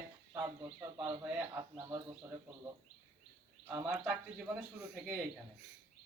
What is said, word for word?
সাত বছর পার হয়ে আট নম্বর বছরে পড়লো। আমার চাকরি জীবনে শুরু থেকে এইখানে